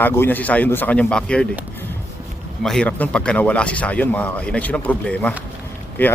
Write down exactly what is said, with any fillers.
Tago niya si Sayon doon sa kanyang backyard eh. Mahirap nun pagka nawala si Sayon mga kainags, yun ang problema.